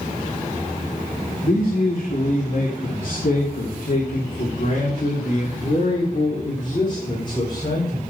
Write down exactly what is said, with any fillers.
These usually make the mistake of taking for granted the invariable existence of sentience.